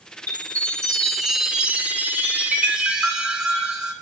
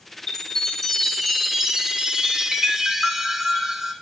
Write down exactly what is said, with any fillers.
(no speech)